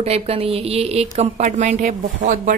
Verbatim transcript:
type का नहीं है, ये एक कंपार्टमेंट है, बहुत बड़ा